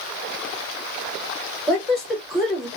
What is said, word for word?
What was the good of